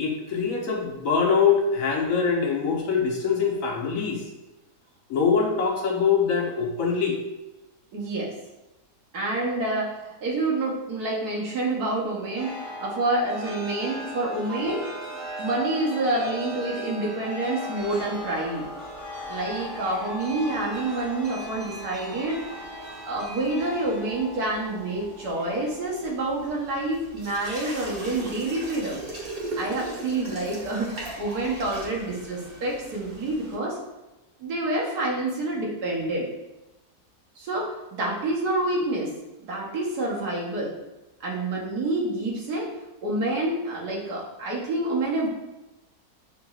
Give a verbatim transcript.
It creates a burnout, anger, and emotional distance in families. No one talks about that openly. Yes. And uh, if you would not like mention about women, uh, for sorry, men, for women, money is uh, linked with independence more than pride. Like uh, for me, having money often decided uh, whether a woman can make choices about her life, marriage, or even daily freedom. I have seen like uh, women tolerate disrespect simply because they were financially dependent. So that is not weakness, that is survival. And money gives a woman, uh, like uh, I think women